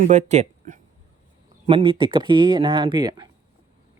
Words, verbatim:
เบอร์เจ็ดมันมีติดกับพีนะฮะพี่